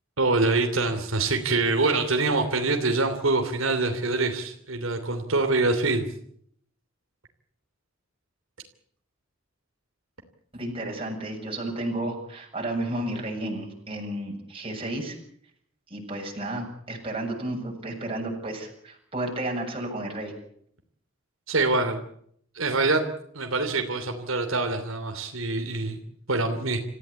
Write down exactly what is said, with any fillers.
Hola, Itan. Así que bueno, teníamos pendiente ya un juego final de ajedrez, era con torre y alfil. Interesante. Yo solo tengo ahora mismo mi rey en, en G seis y pues nada, esperando, tú- esperando pues poderte ganar solo con el rey. Sí, bueno, en realidad me parece que podés apuntar a tablas nada más. Y, y bueno, mi,